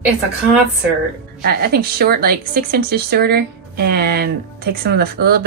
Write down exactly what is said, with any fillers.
It's a concert. I, I think short, like six inches shorter, and take some of the, a little bit